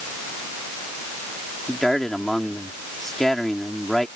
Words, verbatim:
He darted among them, scattering them right